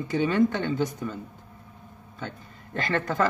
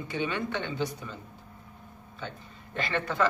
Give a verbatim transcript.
incremental investment. طيب احنا اتفقنا